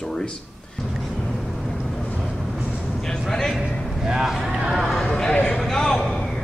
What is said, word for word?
stories. You guys ready? Yeah. Okay, here we go.